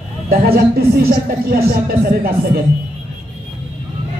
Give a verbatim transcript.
দেখা যাক ডিসিশনটা কি আসে আম্পায়ারের কাছ থেকে।